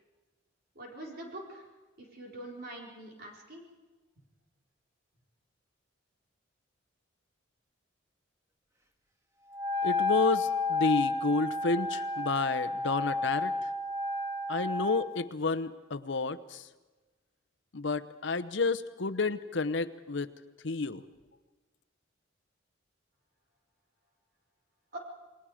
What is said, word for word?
What was the book, if you don't mind me asking? It was The Goldfinch by Donna Tartt. I know it won awards, but I just couldn't connect with Theo.